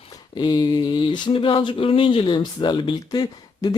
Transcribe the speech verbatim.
Ee, şimdi birazcık ürünü inceleyelim sizlerle birlikte.